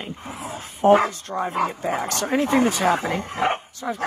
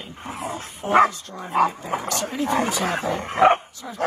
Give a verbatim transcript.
always driving it back. So anything that's happening. So I've